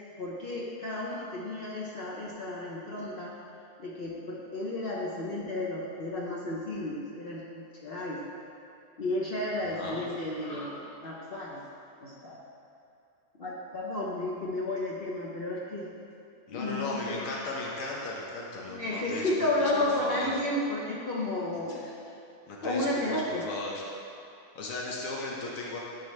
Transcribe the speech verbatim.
por qué cada uno tenía esa, esa impronta de que él era descendiente de los que eran más sensibles, eran los Jedi, y ella era Ah, descendiente de Darkseid. O sea, ay, perdón eh, que me voy de tema, pero es que no, no, no, a mí me encanta, me encanta, me encanta. No, no me necesito descuides, hablarlo por con favor. alguien porque es No como, te, no te como una descuides, por terapia. favor. O sea, en este momento tengo